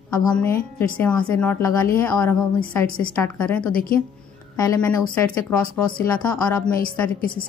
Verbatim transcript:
अब हमने फिर से वहाँ से नॉट लगा ली है और अब हम इस साइड से स्टार्ट कर रहे हैं। तो देखिए पहले मैंने उस साइड से क्रॉस क्रॉस सिला था और अब मैं इस तरीके से